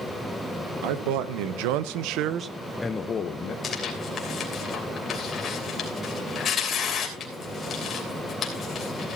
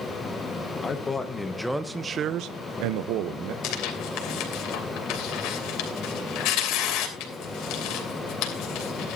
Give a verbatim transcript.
I bought in Johnson shares and the whole of them.